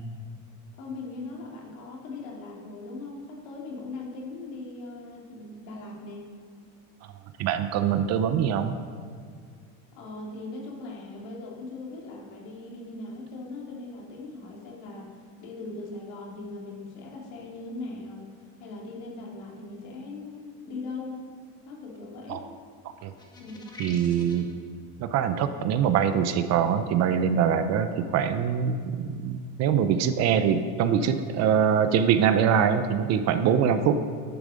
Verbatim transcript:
Ờ, mình nghe nói là bạn có có đi Đà Lạt rồi đúng không? Sắp tới mình cũng đang tính đi ờ, Đà Lạt nè. Thì bạn cần mình tư vấn gì không? Ờ, thì nói chung là bây giờ cũng chưa biết là phải đi đi như nào hết trơn á, cho nên là tính hỏi xem là đi từ từ Sài Gòn thì là mình sẽ đặt xe như thế nào, hay là đi lên Đà Lạt thì mình sẽ đi đâu, đó kiểu kiểu vậy á. Ồ, ok. Ừ. Thì nó có hình thức, nếu mà bay từ Sài Gòn á, thì bay lên Đà Lạt á, thì khoảng, nếu mà Vietjet Air thì trong Vietjet ờ, trên Vietnam Airlines á, thì nó đi khoảng bốn mươi lăm phút.